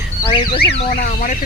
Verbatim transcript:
আর এই পাশে মোনা আমার